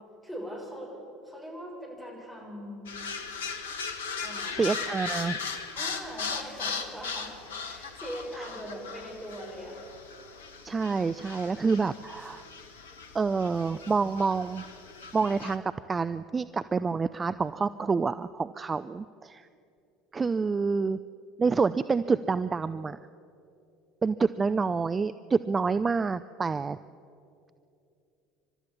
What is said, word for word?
ถือว่าเขาเขาเรียกว่าเป็นการทำ ซี เอส อาร์ อ่าซี เอส อาร์ โดยแบบไปในตัวเลยอ่ะใช่ใช่แล้วคือแบบเออมองมองมองในทางกลับกันที่กลับไปมองในพาร์ทของครอบครัวของเขาคือในส่วนที่เป็นจุดดำๆอ่ะเป็นจุดน้อยๆจุดน้อยมากแต่